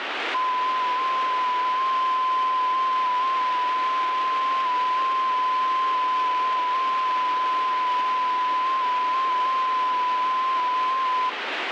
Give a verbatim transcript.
(no speech)